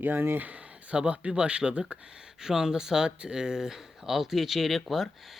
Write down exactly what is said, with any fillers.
Yani sabah bir başladık. Şu anda saat e, altıya çeyrek var.